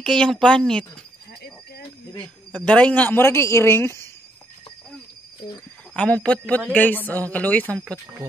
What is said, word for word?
Kayang panit. Daray nga, murag iring. Among pot-pot guys. Oh, kaluis ang pot-pot.